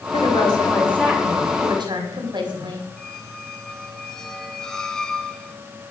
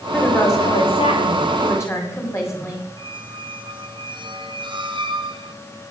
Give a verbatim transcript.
"For the rose-colored satin," he returned complacently.